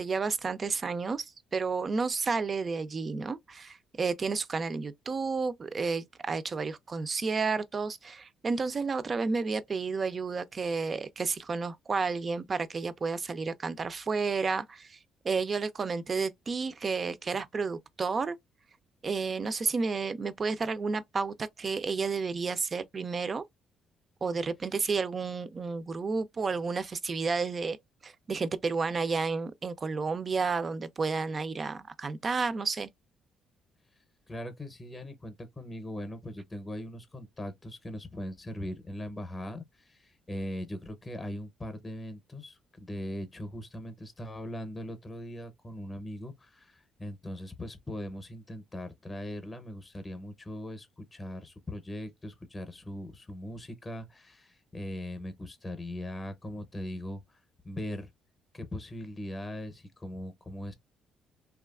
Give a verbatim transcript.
ya bastantes años, pero no sale de allí, ¿no? Eh, tiene su canal en YouTube, eh, ha hecho varios conciertos. Entonces la otra vez me había pedido ayuda que, que si conozco a alguien para que ella pueda salir a cantar fuera. Eh, yo le comenté de ti que, que eras productor. Eh, no sé si me, me puedes dar alguna pauta que ella debería hacer primero, o de repente si hay algún un grupo o algunas festividades de, de gente peruana allá en, en Colombia donde puedan ir a, a cantar, no sé. Claro que sí, Yanni, cuenta conmigo. Bueno, pues yo tengo ahí unos contactos que nos pueden servir en la embajada. Eh, yo creo que hay un par de eventos. De hecho, justamente estaba hablando el otro día con un amigo. Entonces, pues podemos intentar traerla. Me gustaría mucho escuchar su proyecto, escuchar su, su música. Eh, me gustaría, como te digo, ver qué posibilidades y cómo, cómo es